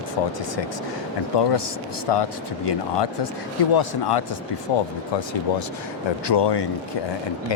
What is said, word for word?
forty-six. And Boris started to be an artist. He was an artist before because he was uh, drawing uh, and painting.